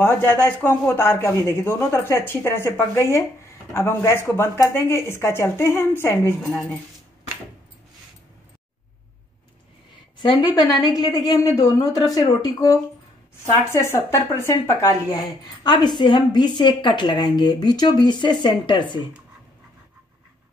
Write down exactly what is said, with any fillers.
बहुत ज्यादा इसको हमको उतार के, अभी देखिए दोनों तरफ से अच्छी तरह से पक गई है। अब हम गैस को बंद कर देंगे। इसका चलते हैं हम सैंडविच बनाने। सैंडविच बनाने के लिए देखिए हमने दोनों तरफ से रोटी को साठ से सत्तर परसेंट पका लिया है। अब इससे हम बीच से एक कट लगाएंगे, बीचों बीच से सेंटर से।